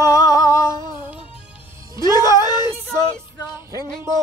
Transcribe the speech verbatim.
네가 있어 행복